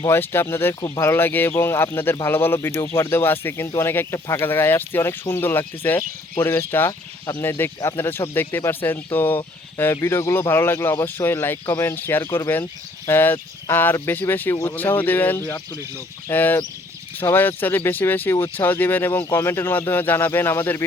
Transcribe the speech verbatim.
ভয়েসটা আপনাদের খুব ভালো লাগে এবং আপনাদের ভালো ভালো ভিডিও উপহার দেবো। আজকে কিন্তু অনেক একটা ফাঁকা জায়গায় আসছি, অনেক সুন্দর লাগতেছে পরিবেশটা, আপনি দেখ আপনারা সব দেখতে পাচ্ছেন। তো ভিডিওগুলো ভালো লাগলে অবশ্যই লাইক কমেন্ট শেয়ার করবেন আর বেশি বেশি উৎসাহ দিবেন। সবাই হচ্ছে বেশি বেশি উৎসাহ দিবেন এবং কমেন্টের মাধ্যমে জানাবেন আমাদের